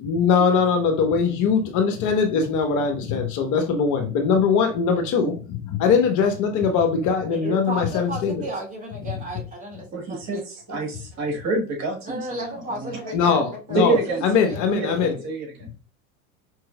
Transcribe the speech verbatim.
No, no, no, no. The way you understand it is not what I understand. So that's number one. But number one, number two, I didn't address nothing about begotten in none of my seven statements. The argument again. I, I don't listen. Well, he says I, I heard begotten. No, no, let him pause it. No, no. I'm in. I'm in. I'm in. Say it again.